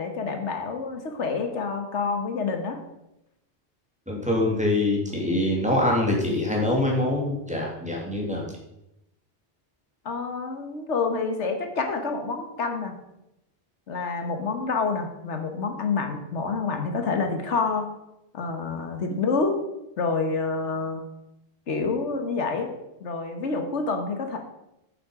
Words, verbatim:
để cho đảm bảo sức khỏe cho con với gia đình đó? Thường thường thì chị nấu ăn thì chị hay nấu mấy món chả dạng như nào chị? Ờ, thường thì sẽ chắc chắn là có một món canh nè, là một món rau nè, và một món ăn mặn. Một món ăn mặn thì có thể là thịt kho, uh, thịt nướng, rồi uh, kiểu như vậy. Rồi ví dụ cuối tuần thì có thịt